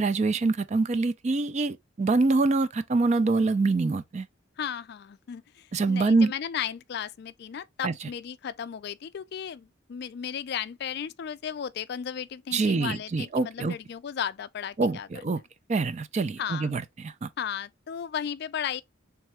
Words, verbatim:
Graduation ख़त्म कर ली थी, ये बंद होना और ख़त्म होना दो अलग मीनिंग होते हैं। हाँ, हाँ। अच्छा नहीं, जब बंद मैं ना नाइंथ क्लास में थी ना तब अच्छा, मेरी खत्म हो गई थी क्योंकि मे मेरे ग्रैंड-पेरेंट्स थोड़े-से वो थे कंज़र्वेटिव जी, थिंकिंग वाले थे जी, कि ओके, मतलब ओके, लड़कियों को ज़्यादा पढ़ा के क्या ओके, करना है। ओके, फेयर एनफ चलिए आगे हाँ, बढ़ते हैं। हाँ, हाँ, तो वहीं पे पढ़ाई